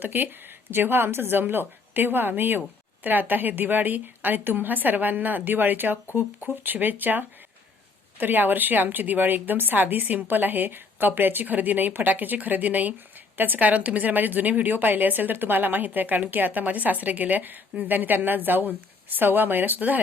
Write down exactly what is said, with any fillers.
की जेव्हा आमचं जमलं तेव्हा आम्ही येऊ. तर आता हे दिवाळी आणि तुम्हा सर्वांना दिवाळीच्या खूप खूप शुभेच्छा. तर यावर्षी आमची दिवाळी एकदम साधी सिंपल आहे. कपड्याची खरेदी नाही, फटाक्याची खरेदी नाही. त्याचं कारण तुम्ही जर माझे जुने व्हिडिओ पाहिले असेल तर तुम्हाला माहित आहे, कारण की आता माझे सासरे गेले आणि त्यांना जाऊन सव्वा महिना सुद्धा झाला.